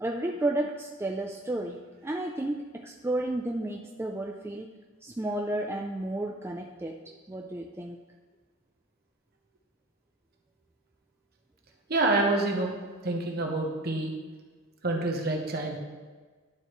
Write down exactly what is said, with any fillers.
Every product tells a story, and I think exploring them makes the world feel smaller and more connected. What do you think? Yeah, I was, you know, thinking about the countries like China.